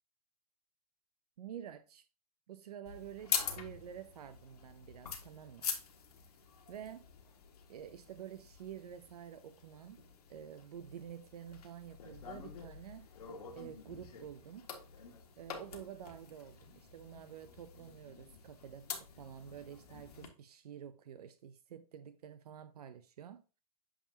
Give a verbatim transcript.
Miraç. Bu sıralar böyle şiirlere sardım ben biraz, tamam mı? Ve e, işte böyle şiir vesaire okunan, e, bu dinletilerinin falan yapıldığı bir tane e, grup buldum. E, o gruba dahil oldum. İşte bunlar böyle toplanıyoruz kafede falan, böyle işte herkes bir şiir okuyor, işte hissettirdiklerini falan paylaşıyor.